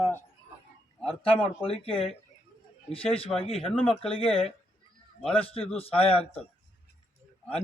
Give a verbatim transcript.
ಅರ್ಥ ಮಾಡ್ಕೊಳ್ಳಿಕ್ಕೆ ವಿಶೇಷವಾಗಿ ಹೆಣ್ಣು ಮಕ್ಕಳಿಗೆ ಭಾಳಷ್ಟು ಇದು ಸಹಾಯ ಆಗ್ತದೆ.